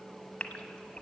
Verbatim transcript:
(no speech)